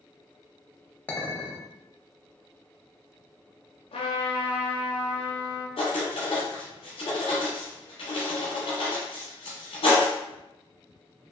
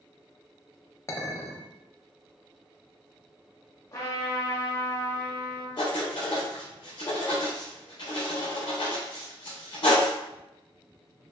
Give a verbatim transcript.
(no speech)